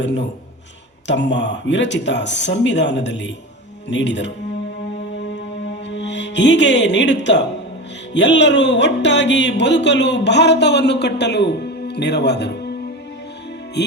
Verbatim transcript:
ನ್ನು ತಮ್ಮ ವಿರಚಿತ ಸಂವಿಧಾನದಲ್ಲಿ ನೀಡಿದರು. ಹೀಗೆ ನೀಡುತ್ತಾ ಎಲ್ಲರೂ ಒಟ್ಟಾಗಿ ಬದುಕಲು ಭಾರತವನ್ನು ಕಟ್ಟಲು ನೆರವಾದರು.